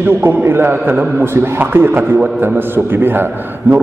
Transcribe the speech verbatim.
يرشدكم إلى تلمس الحقيقة والتمسك بها.